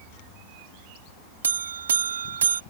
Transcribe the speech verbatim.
(no speech)